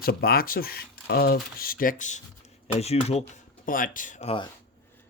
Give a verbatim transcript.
It's a box of, of sticks, as usual, but uh,